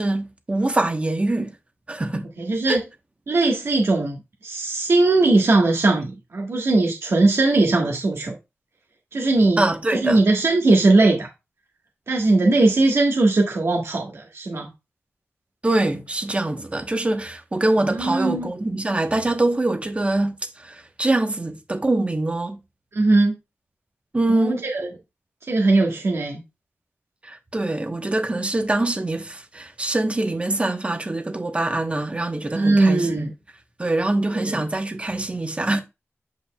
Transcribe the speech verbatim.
无法言喻。OK， 就是类似一种心理上的上瘾，而不是你纯生理上的诉求。就是你，啊，对的，就是你的身体是累的，但是你的内心深处是渴望跑的，是吗？对，是这样子的。就是我跟我的跑友沟啊，通下来，大家都会有这个这样子的共鸣哦。嗯哼，哦，这嗯。个这个很有趣呢。对，我觉得可能是当时你 f- 身体里面散发出的这个多巴胺呐、让你觉得很开心。嗯，对，然后你就很想再去开心一下。